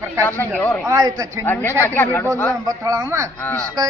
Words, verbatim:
Ah, itu cuman saya tinggal di bola botolama.